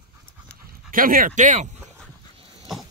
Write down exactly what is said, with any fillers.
Come here, down.